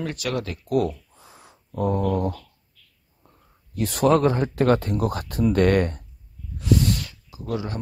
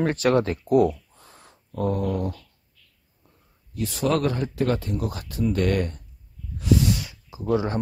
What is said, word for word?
삼 일째가 됐고, 어, 이 수확을 할 때가 된 것 같은데, 그거를 한번